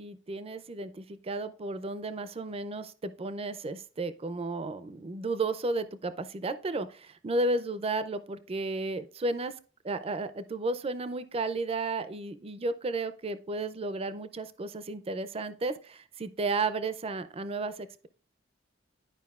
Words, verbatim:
¿Y tienes identificado por dónde más o menos te pones, este, como dudoso de tu capacidad? Pero no debes dudarlo porque suenas a a tu voz suena muy cálida y y yo creo que puedes lograr muchas cosas interesantes si te abres a a nuevas expe